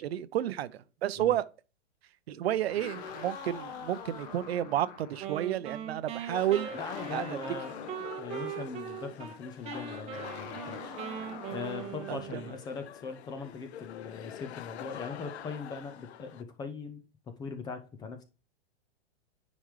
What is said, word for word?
شري كل حاجة، بس إمم. هو شوية إيه، ممكن ممكن يكون إيه، مُعقّد شوية لإن أنا باحاول تعالَ أ نعمل أدّيك أنا مثلًا بافهم في الsocial media آآ برضه عشان أسألك سؤال طالما أنت جِبت ال سيرة الموضوع، يعني أنت بتقيّم بقى ن بت بتقيّم التطوير بتاعك بتاع نَفْسك